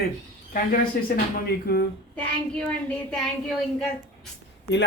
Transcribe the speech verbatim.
Congratulation అమ్మ మీకు. Thank you అండి, థ్యాంక్ యూ. ఇంకా ఇలా